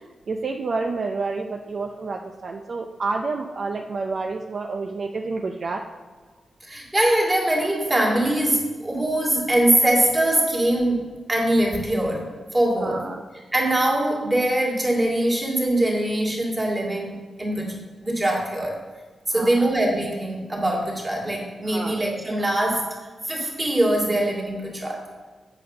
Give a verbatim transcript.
You're saying you are in Marwari, but you're from Rajasthan. So are there uh, like Marwaris who are originated in Gujarat? Yeah, yeah, there are many families whose ancestors came and lived here for work. Uh, And now their generations and generations are living in Guj- Gujarat here. So they know uh, everything about Gujarat. Like maybe uh, like from last fifty years they are living in Gujarat.